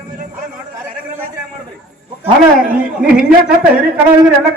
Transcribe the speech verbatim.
ಅಲ್ಲ ನೀವ್ ಹಿಂಗೆ ಕತ್ತ ಹಿರಿ ಕಲಾವಿದ್ರಿ ಎಲ್ಲ